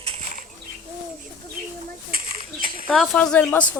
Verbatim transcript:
Daha fazla elmas var.